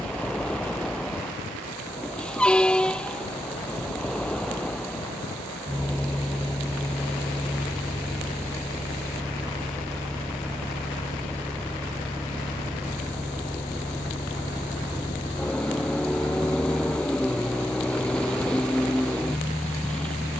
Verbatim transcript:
(no speech)